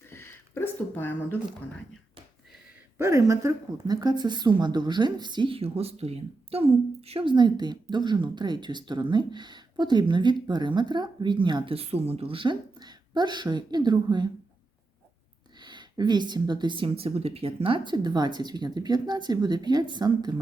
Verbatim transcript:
Приступаємо до виконання. Периметр трикутника – це сума довжин всіх його сторін. Тому, щоб знайти довжину третьої сторони, потрібно від периметра відняти суму довжин першої і другої. вісім додати сім – це буде п'ятнадцять, двадцять відняти п'ятнадцять буде п'ять сантиметрів.